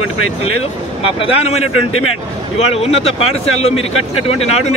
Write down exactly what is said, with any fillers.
ప్రయత్నం లేదు. మా ప్రధానమైనటువంటి డిమాండ్ ఇవాళ ఉన్నత పాఠశాలలో మీరు కట్టినటువంటి నాడు